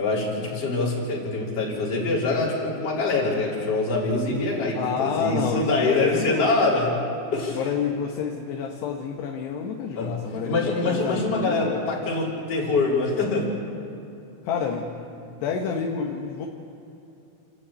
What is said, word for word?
Eu acho que tipo, se o negócio que eu tenho vontade de fazer é viajar tipo, com uma galera, né? Tipo, chamar os amigos e viajar. Ah, então, isso daí deve ser da hora. Agora você viajar sozinho pra mim, eu nunca de graça. Imagina, imagina, imagina uma galera tacando terror, mano. Cara, dez amigos,